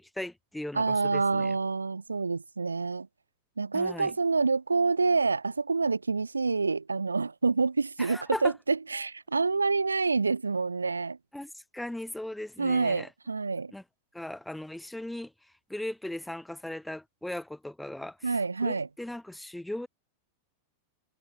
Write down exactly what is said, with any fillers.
行きたいっていうような場所ですね。ああ、そうですね。なかなはい。かその旅行であそこまで厳しいあの思いすることってあんまりないですもんね。確かにそうですはい、ね。はい、なんか、あの、一緒にグループで参加された親子とかが、はい、これっはい。てなんか修行